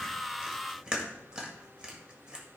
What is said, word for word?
(no speech)